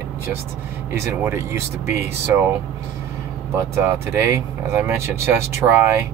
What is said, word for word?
It just isn't what it used to be. So, but uh, today, as I mentioned, test try.